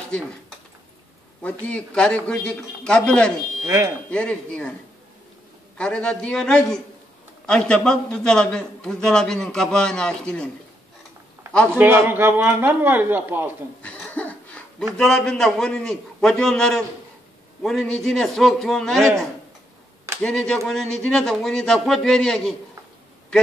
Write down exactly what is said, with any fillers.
Pati kare kurdi kabilari. Herif diyor. Karıda diyorlar ki açta bak buzdolabı, buzdolabının kapağını aç dilim. Buzdolabının kapağından mı var yapı altın? Buzdolabında onun, onların, onun içine soktu onları da. Gelecek onun içine de onu da kot veriyor ki